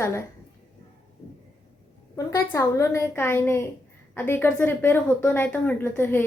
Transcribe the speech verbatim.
झालं पण काय चावलं नाही, काय नाही. आता इकडचं रिपेअर होतो नाही तर म्हटलं तर हे